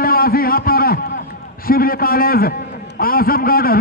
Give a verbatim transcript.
यहाँ पर शिवली कॉलेज आजमगढ़